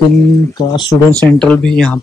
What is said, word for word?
दिन का student central भी यहाँ